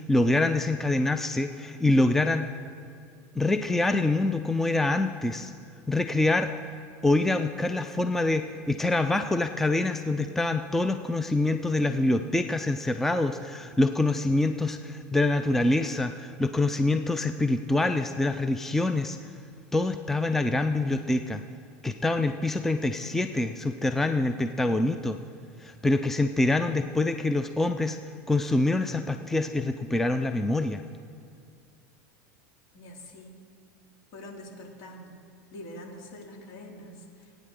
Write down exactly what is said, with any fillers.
lograran desencadenarse y lograran recrear el mundo como era antes, recrear o ir a buscar la forma de echar abajo las cadenas donde estaban todos los conocimientos de las bibliotecas encerrados, los conocimientos de la naturaleza, los conocimientos espirituales de las religiones. Todo estaba en la gran biblioteca, que estaba en el piso treinta y siete, subterráneo, en el Pentagonito, pero que se enteraron después de que los hombres consumieron esas pastillas y recuperaron la memoria.